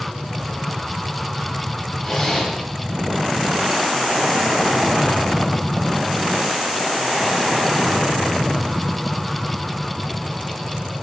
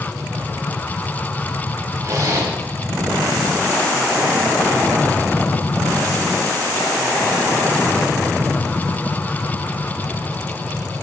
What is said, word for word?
(no speech)